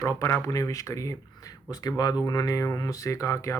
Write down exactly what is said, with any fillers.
Proper आप उन्हें wish करिए। उसके बाद उन्होंने मुझसे कहा कि